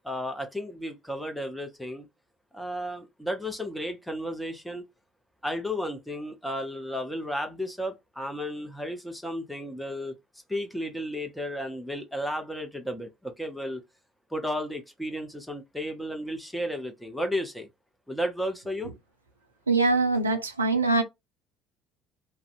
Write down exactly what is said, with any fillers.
Uh, I think we've covered everything. Uh, that was some great conversation. I'll do one thing. I'll uh, we'll wrap this up. I'm in hurry for something. We'll speak little later and we'll elaborate it a bit. Okay, we'll put all the experiences on table and we'll share everything. What do you say? Will that works for you? Yeah, that's fine. I